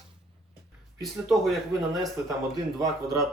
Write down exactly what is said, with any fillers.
Після того, як ви нанесли там один-два квадратних